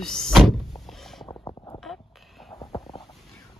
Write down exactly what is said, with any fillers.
Hop.